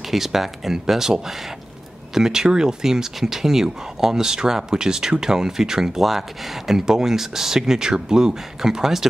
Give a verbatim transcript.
case back and bezel. The material themes continue on the strap, which is two-tone featuring black and Boeing's signature blue, comprised of